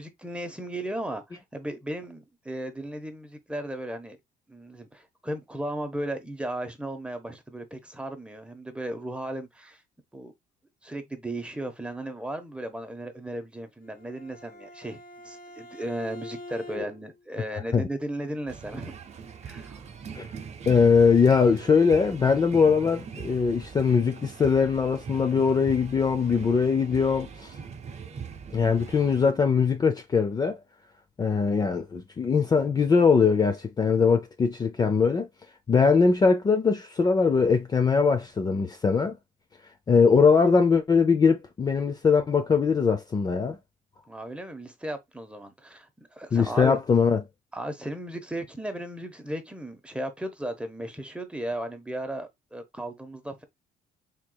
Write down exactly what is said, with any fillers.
müzik dinleyesim geliyor ama ya be- benim e, dinlediğim müzikler de böyle hani m, nasıl diyeyim, hem kulağıma böyle iyice aşina olmaya başladı, böyle pek sarmıyor, hem de böyle ruh halim bu sürekli değişiyor falan. Hani var mı böyle bana öner önerebileceğin filmler? Ne dinlesem ya, şey e, müzikler böyle yani, e, ne, ne, ne, din- ne dinlesem? Ee, Ya şöyle, ben de bu aralar e, işte müzik listelerinin arasında bir oraya gidiyorum, bir buraya gidiyorum. Yani bütün gün zaten müzik açık evde. Ee, yani insan güzel oluyor gerçekten evde vakit geçirirken böyle. Beğendiğim şarkıları da şu sıralar böyle eklemeye başladım listeme. Ee, oralardan böyle bir girip benim listeden bakabiliriz aslında ya. Ha, öyle mi? Liste yaptın o zaman. Sen, Liste abi yaptım, evet. Abi senin müzik zevkinle benim müzik zevkim şey yapıyordu zaten, meşleşiyordu ya. Hani bir ara e, kaldığımızda